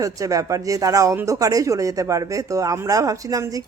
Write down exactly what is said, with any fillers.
হচ্ছে ব্যাপার যে তারা অন্ধকারে চলে যেতে পারবে। তো আমরা ভাবছিলাম যে